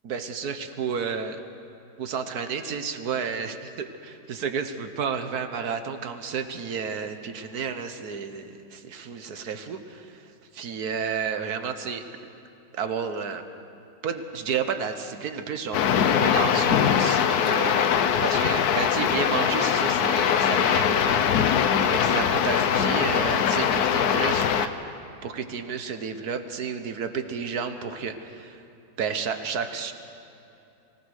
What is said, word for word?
Ben, c'est sûr qu'il faut, euh, faut s'entraîner, tu sais, tu vois, euh, c'est sûr que tu peux pas faire un marathon comme ça puis, euh, puis le finir, là, c'est, c'est fou, ça serait fou. Puis euh, vraiment, tu sais, avoir, euh, pas, de- je dirais pas de la discipline, mais plus genre une endurance. Tu sais, ben, tu sais, bien manger, c'est ça, c'est, ça aide, ça avantage aussi, euh, tu sais, pour tes muscles, pour que tes muscles se développent, tu sais, ou développer tes jambes pour que, ben, chaque, chaque